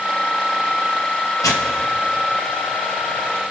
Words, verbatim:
(no speech)